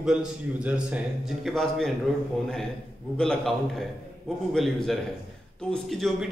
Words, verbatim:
Google users हैं जिनके पास भी एंड्रॉयड फ़ोन है, गूगल अकाउंट है, वो गूगल यूज़र है, तो उसकी जो भी